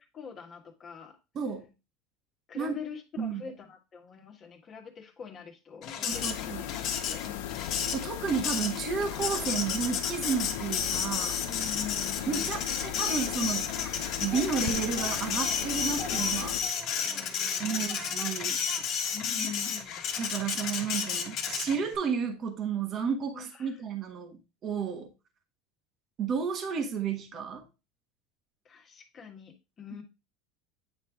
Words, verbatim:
不幸だなとか、そう。なん、比べる人が増うん。えたなって思いますよね。比べて不幸になる人。そう特に多分中高生のルッキズムっていうか、うん。めちゃくちゃ多分その美のレベルが上がってるなっていうのは思うし、うん。だからそのなんていうの知るということの残酷さみたいなのをどう処理すべきか。確かに。うん。